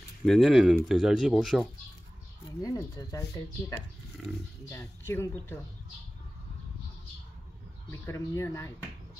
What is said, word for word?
내년에는 더 잘 지보쇼. 내년은 더 잘 될 기다. 음. 이제 지금부터 미끄럼져 놔.